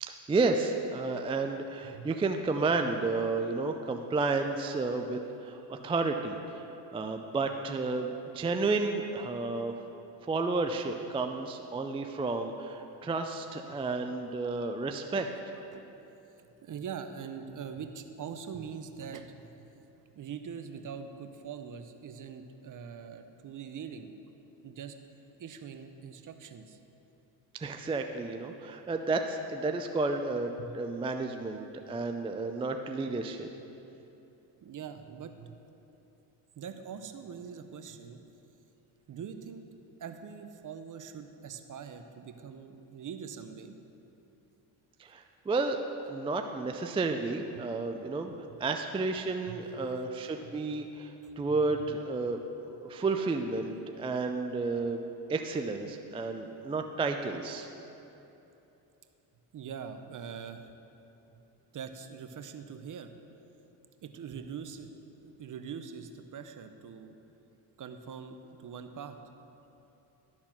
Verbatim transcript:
Yes, uh, and you can command, uh, you know, compliance uh, with authority, uh, but uh, genuine uh, followership comes only from trust and uh, respect. Uh, yeah, and uh, which also means that readers without good followers isn't uh, truly reading, just issuing instructions. Exactly, you know, uh, that's that is called uh, uh, management and uh, not leadership. Yeah, but that also raises a question. Do you think every follower should aspire to become leader someday? Well, not necessarily. Uh, you know, aspiration uh, should be toward uh, fulfillment and uh, excellence, and not titles. Yeah, uh, that's refreshing to hear. It reduces, it reduces the pressure to conform to one path.